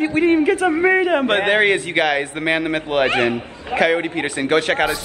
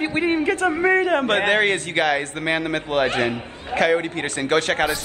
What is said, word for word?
We didn't even get to meet him, but yeah. There he is, you guys. The man, the myth, the legend. Coyote Peterson. Go check out his